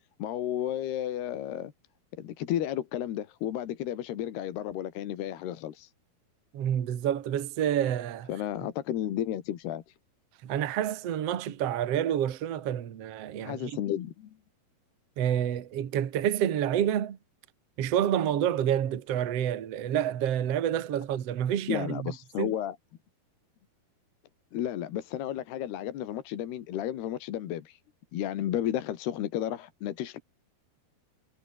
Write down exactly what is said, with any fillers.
ما هو آه، كتير قالوا الكلام ده، وبعد كده يا باشا بيرجع يدرب ولا كأن في اي حاجه خالص. مم، بالظبط. بس آه، فانا اعتقد ان الدنيا هتمشي عادي. انا حاسس ان الماتش بتاع الريال وبرشلونه كان آه، حاسس يعني ان آه، كانت تحس ان اللعيبه مش واخده الموضوع بجد بتوع الريال. لا، ده اللعيبه داخله تهزر، مفيش لا يعني. لا انت بص حسيت؟ هو، لا لا بس انا اقول لك حاجه، اللي عجبني في الماتش ده مين؟ اللي عجبني في الماتش ده مبابي. يعني مبابي دخل سخن كده، راح نتش